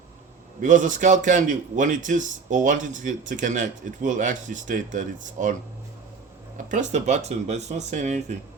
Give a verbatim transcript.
Because the Scout Candy, when it is, or wanting to, to connect, it will actually state that it's on. I pressed the button, but it's not saying anything.